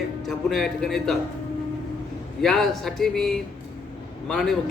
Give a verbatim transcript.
छापून या ठिकाणी येतात. यासाठी मी माननीय